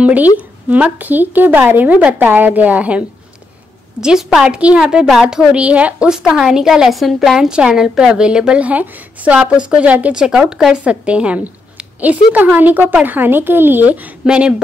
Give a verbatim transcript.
लोमड़ी मक्खी के बारे में बताया गया है। जिस पार्ट की यहाँ पे बात हो रही है उस कहानी का लेसन प्लान चैनल पे अवेलेबल है, सो आप उसको जाके चेकआउट कर सकते हैं। इसी कहानी को पढ़ाने के लिए मैंने